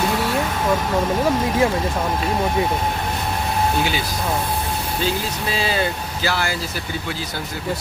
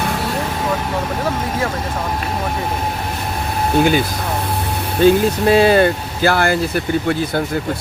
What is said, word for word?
हिंदी है और नॉर्मल है ना, मीडियम है, जैसा की मॉडरेट है इंग्लिश। हाँ, तो इंग्लिश में क्या है, जैसे प्रीपोजिशन से कुछ